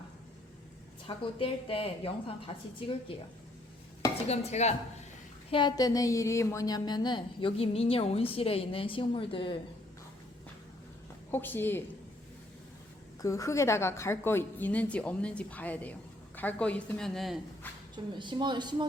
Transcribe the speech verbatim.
자고 뗄 때 영상 다시 찍을게요. 지금 제가 해야 되는 일이 뭐냐면은 여기 미니 온실에 있는 식물들 혹시 그 흙에다가 갈 거 있는지 없는지 봐야 돼요. 갈 거 있으면은 좀 심어 심어